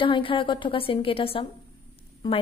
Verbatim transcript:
সংখ্যাৰ আগত থকা চিন কেইটা চাম